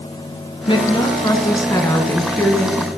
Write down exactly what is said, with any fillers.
McNutt Park was cut out and cleared.